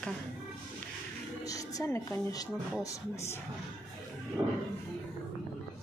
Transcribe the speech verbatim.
Цены, конечно, космос.